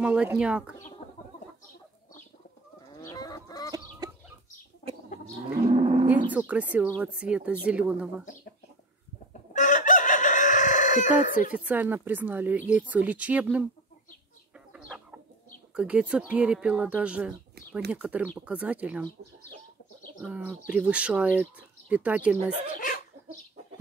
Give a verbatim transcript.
Молодняк. Яйцо красивого цвета, зеленого. Китайцы официально признали яйцо лечебным, как яйцо перепела даже по некоторым показателям э, превышает питательность